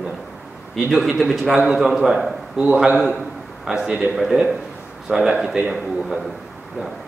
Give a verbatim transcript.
Hidup kita bercelaka tuan-tuan, huru-hara hasil daripada solat kita yang huru-hara.